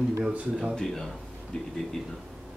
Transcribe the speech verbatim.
你没有吃它？一定啊，一定一定啊。